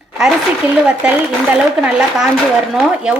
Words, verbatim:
அரிசி கிள்ளு வத்தல் இந்த அளவுக்கு நல்லா காஞ்சி வரணும். எவ்